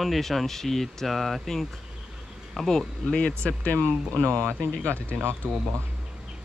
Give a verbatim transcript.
Foundation sheet, uh, I think about late September, no, I think I got it in October.